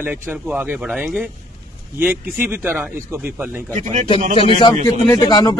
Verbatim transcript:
Election को आगे बढ़ाएंगे। ये किसी भी तरह इसको विफल नहीं कर पाएंगे। कितने ठिकानों